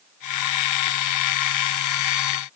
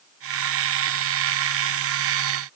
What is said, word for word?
(no speech)